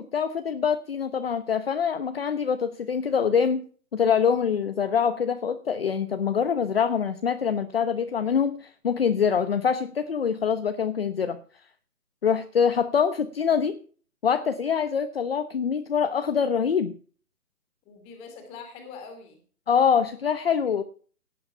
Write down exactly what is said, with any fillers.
وبتاع وفضل بقى الطينة طبعًا وبتاع، فأنا أمّا كان عندي بطاطستين كده قُدام وطلع لهم الزرّعة وكده، فقُلت يعني طَب ما أجرّب أزرعهم، أنا سمعت لمّا البتاع ده بيطلع منهم ممكن يتزرعوا، ما ينفعش يتاكلوا وخلاص بقى كده ممكن يتزرعوا. رُحت حاطاهم في الطينة دي وقعدت أسقيها، عايزة أقول لِك طلّعوا كمية ورق أخضر رهيب. وبيبقى شكلها حلو أوي. آه، شكلها حلو.